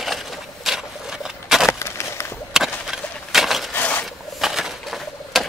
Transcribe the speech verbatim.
(no speech)